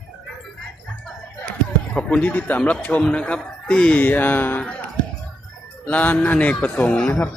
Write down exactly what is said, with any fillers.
ขอบคุณที่ติดตามรับชมนะครับที่ร้านอเนกประสงค์นะครับ